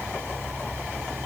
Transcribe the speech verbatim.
(no speech)